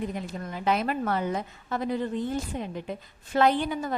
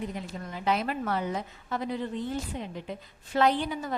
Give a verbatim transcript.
കളിക്കുന്നില്ല. ഡയമണ്ട് മാളിൽ അവനൊരു റീൽസ് കണ്ടിട്ട് ഫ്ലൈൻ എന്ന്